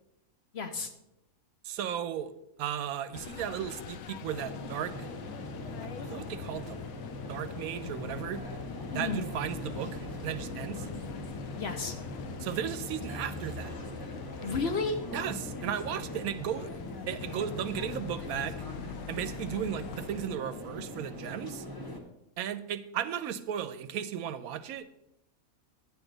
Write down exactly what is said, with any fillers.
Yes. So, uh, you see that little sneak peek where that dark, I don't know what they call them, dark mage or whatever, that mm-hmm. dude finds the book and then just ends? Yes. So there's a season after that. Really? Yes. And I watched it and it goes, it, it goes them getting the book back and basically doing like the things in the reverse for the gems. And it, I'm not going to spoil it in case you want to watch it.